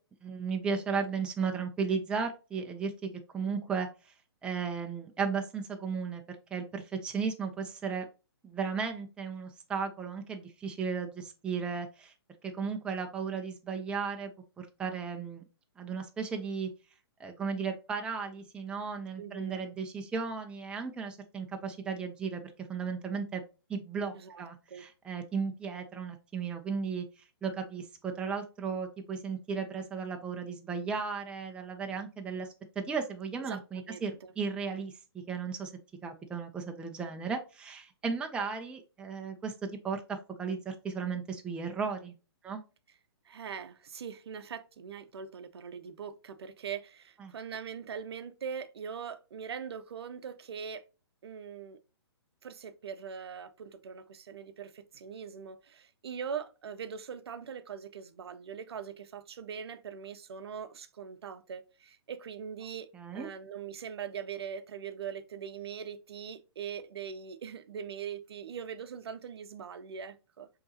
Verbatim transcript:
Mhmm, mi piacerebbe insomma tranquillizzarti e dirti che comunque, ehm, è abbastanza comune, perché il perfezionismo può essere veramente un ostacolo, anche difficile da gestire, perché comunque la paura di sbagliare può portare, mhmm, ad una specie di, ehm, come dire, paralisi, no, nel Mh-mh. prendere decisioni e anche una certa incapacità di agire, perché fondamentalmente ti blocca, Esatto. ehm, ti impietra un attimino. Quindi lo capisco. Tra l'altro ti puoi sentire presa dalla paura di sbagliare, dall'avere anche delle aspettative, se vogliamo in alcuni casi ir Esattamente. irrealistiche, non so se ti capita una cosa del genere, e magari, ehm, questo ti porta a focalizzarti solamente sugli errori, no? Eh, sì, in effetti mi hai tolto le parole di bocca perché Eh. fondamentalmente io mi rendo conto che, mhmm, forse per appunto per una questione di perfezionismo, io, uhm, vedo soltanto le cose che sbaglio, le cose che faccio bene per me sono scontate e quindi, Okay. ehm, non mi sembra di avere, tra virgolette, "dei meriti" e dei demeriti. Io vedo soltanto gli sbagli, ecco.